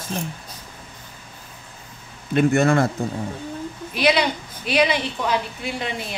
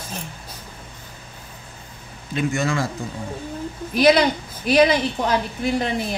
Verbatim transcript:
lang. Limpyo na nato. Oh. Iya lang, iya lang ikuan, i-clean ra niya.